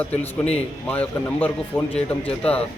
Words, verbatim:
తెలుసుకుని మా యొక్క నెంబర్కు ఫోన్ చేయడం చేత